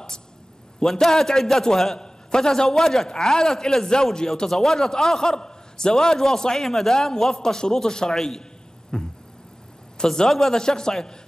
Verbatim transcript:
وانتهت عدتها فتزوجت، عادت إلى الزوج أو تزوجت آخر، زواجها صحيح مدام وفق الشروط الشرعية، فالزواج بهذا الشكل صحيح.